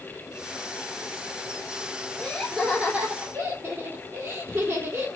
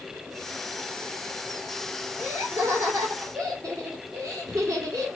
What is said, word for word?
(no speech)